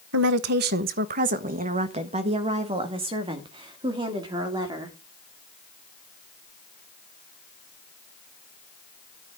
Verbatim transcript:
Her meditations were presently interrupted by the arrival of a servant who handed her a letter.